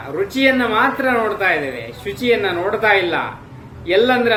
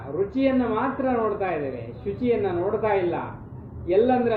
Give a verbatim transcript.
ರುಚಿಯನ್ನ ಮಾತ್ರ ನೋಡ್ತಾ ಇದ್ದೇವೆ, ಶುಚಿಯನ್ನ ನೋಡ್ತಾ ಇಲ್ಲ. ಎಲ್ಲಂದ್ರೆ